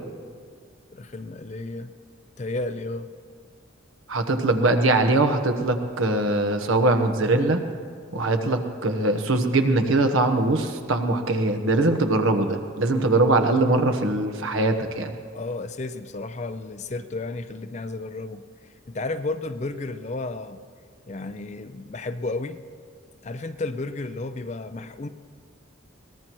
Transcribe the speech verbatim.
الفراخ المقلية تهيألي اه. حاطط لك بقى دي عليها، وحاطط لك آه، صوابع موتزاريلا، وحاطط لك آه، صوص جبنة كده طعمه، بص طعمه حكاية. ده لازم تجربه، ده لازم تجربه على الأقل مرة في ال- في حياتك يعني. اه اساسي بصراحة، اللي سيرته يعني خلتني عايز اجربه. انت عارف برضو البرجر اللي هو يعني بحبه قوي؟ عارف انت البرجر اللي هو بيبقى محقون